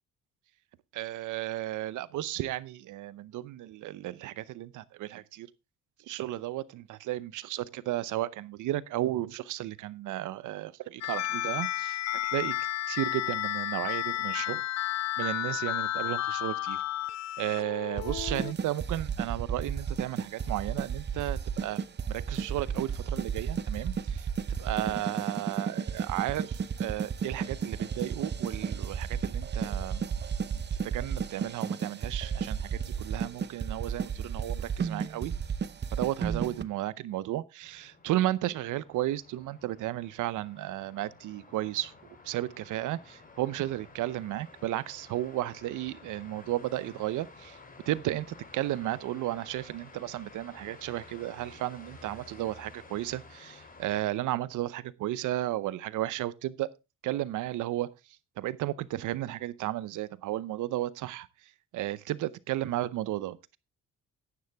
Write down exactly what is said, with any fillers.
أه لا بص يعني آه، من ضمن ال- ال- الحاجات اللي انت هتقابلها كتير في الشغل دوت، انت هتلاقي شخصيات كده، سواء كان مديرك او الشخص اللي كان آه، آه، فوقيك على طول ده. هتلاقي كتير جدا من النوعية ديت من الشغل، من الناس يعني اللي بتقابلهم في الشغل كتير. أه بص يعني انت ممكن، انا من رأيي ان انت تعمل حاجات معينة، ان انت تبقى مركز في شغلك اول الفترة اللي جاية، تمام. تبقى عارف آه، ايه الحاجات اللي بتضايقه وال- والحاجات اللي انت تتجنب تعملها وما تعملهاش، عشان الحاجات دي كلها ممكن ان هو زي ما بتقول ان هو مركز معاك قوي، فدوت هيزود معاك الموضوع. طول ما انت شغال كويس، طول ما انت بتعمل فعلا آه، مادي كويس وثابت كفاءة، هو مش قادر يتكلم معاك. بالعكس، هو هتلاقي الموضوع بدأ يتغير، وتبدأ انت تتكلم معاه، تقول له انا شايف ان انت مثلا بتعمل حاجات شبه كده، هل فعلا ان انت عملته دوت حاجة كويسة؟ آه، اللي انا عملته دوت حاجه كويسه ولا حاجه وحشه؟ وتبدا تتكلم معاه اللي هو، طب انت ممكن تفهمنا الحاجه دي بتتعمل ازاي؟ طب هو الموضوع دوت صح؟ آه، تبدا تتكلم معاه بالموضوع دوت.